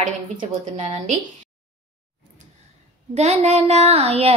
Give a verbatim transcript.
పాడి వినిపించబోతున్నానండి. గణనాయ